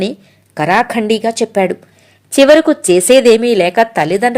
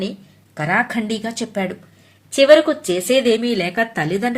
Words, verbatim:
అని కరాఖండిగా చెప్పాడు. చివరకు చేసేదేమీ లేక తల్లిదండ్రులు